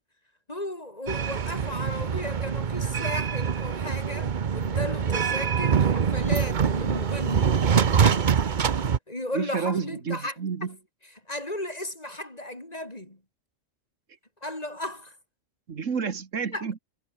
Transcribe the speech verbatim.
هو وقفوا عربية كانوا في الساحل أو حاجة واداله تذاكر فلات ومنهم. يقول له شراب حفلة بتجيب تح... قالوا له اسم حد أجنبي، قال له أخ جيبوا الاسباني